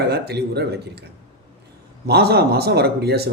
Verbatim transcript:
தெளிவுரை விளக்கியிருக்காங்க. மாதம் மாதம் வரக்கூடிய சிவ